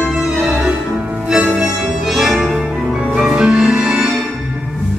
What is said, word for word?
(no speech)